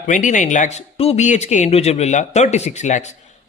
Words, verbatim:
twenty-nine lakhs, two B H K individual villa thirty-six lakhs.